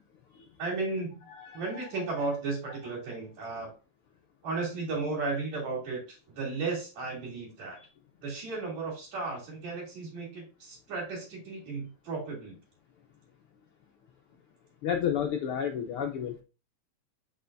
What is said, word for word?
I mean, when we think about this particular thing, uh, honestly, the more I read about it, the less I believe that. The sheer number of stars and galaxies make it statistically improbable. That's the logical argu- argument.